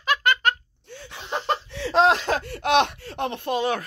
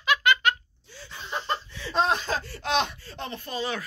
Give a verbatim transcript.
ah, ah, I'm a fall over.